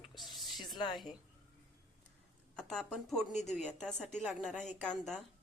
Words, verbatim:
शिजला आहे. आता आपण फोडणी देऊया. त्यासाठी लागणार आहे कांदा,